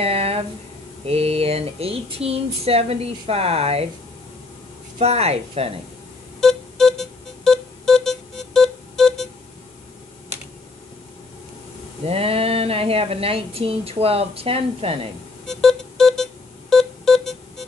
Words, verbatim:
have an eighteen seventy-five five Fenwick. Then I have a nineteen twelve ten Fenwick.